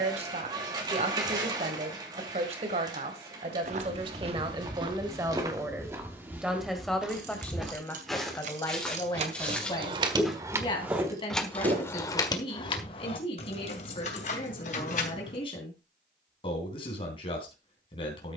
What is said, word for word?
carriage stopped. The officer descended, approached the guardhouse. A dozen soldiers came out and formed themselves in order. Dantes saw the reflection of their muskets by the light of a lantern's way. Yes, but then he breakfasted with me. Indeed, he made it his first appearance in the room on that occasion. Oh, this is unjust, and Antonio